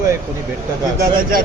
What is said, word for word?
कोणी भेटतं का?